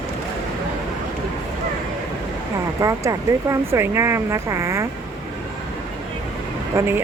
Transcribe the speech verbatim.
ค่ะก็จัดด้วยความสวยงามนะคะตอนนี้